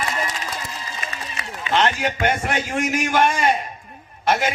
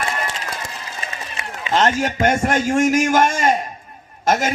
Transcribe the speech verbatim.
आज ये फैसला यूं ही नहीं हुआ है। अगर